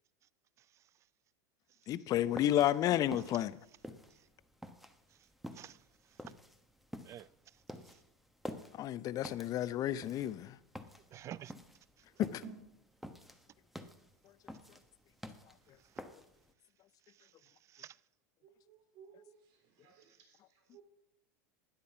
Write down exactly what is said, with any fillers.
He played what Eli Manning was playing. Hey. I don't even think that's an exaggeration either.